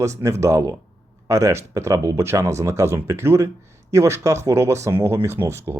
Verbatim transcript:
невдало. Арешт Петра Болбочана за наказом Петлюри і важка хвороба самого Міхновського.